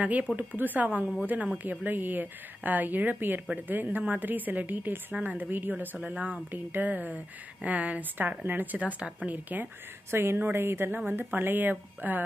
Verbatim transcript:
நகையை போட்டு புதுசாக வாங்கும்போது நமக்கு எவ்வளோ இழப்பு ஏற்படுது, இந்த மாதிரி சில டீட்டெயில்ஸ்லாம் நான் இந்த வீடியோவில் சொல்லலாம் அப்படின்ட்டு ஸ்டார்ட் நினச்சி தான் ஸ்டார்ட் பண்ணியிருக்கேன். ஸோ என்னோட இதெல்லாம் வந்து பழைய